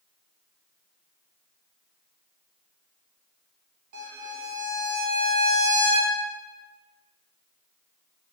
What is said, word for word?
(no speech)